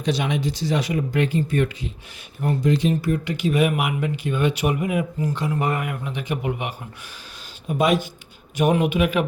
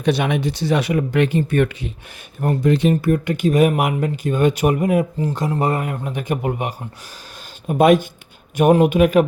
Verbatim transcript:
আপনাকে জানাই দিচ্ছি যে আসলে ব্রেকিং পিরিয়ড কী এবং ব্রেকিং পিরিয়ডটা কীভাবে মানবেন, কীভাবে চলবেন, এর পুঙ্খানুভাবে আমি আপনাদেরকে বলবো এখন। তো বাইক যখন নতুন একটা